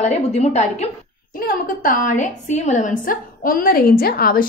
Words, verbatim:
വളരെ ബുദ്ധിമുട്ടായിരിക്കും. ഇനി നമുക്ക് താഴെ സീം അലവൻസ് ഒന്നര ഇഞ്ച് ആവശ്യം.